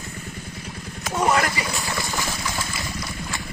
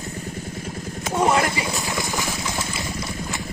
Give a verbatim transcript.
Oh, ada sih.